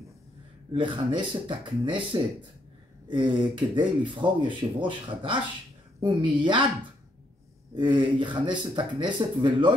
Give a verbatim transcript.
לכנס את הכנסת אה, כדי לבחור יושב ראש חדש, ומיד אה, יכנס את הכנסת ולא